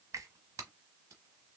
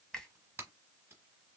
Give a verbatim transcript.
(no speech)